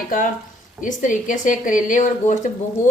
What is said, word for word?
का। इस तरीके से करेले और गोश्त बहुत